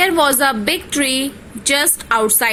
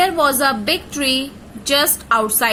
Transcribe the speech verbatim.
There was a big tree just outside